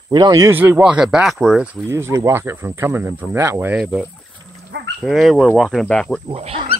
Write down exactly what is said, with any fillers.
We don't usually walk it backwards. We usually walk it from coming in from that way, but today we're walking it backwards.